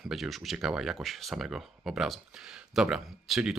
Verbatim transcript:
będzie już uciekała jakość samego obrazu. Dobra, czyli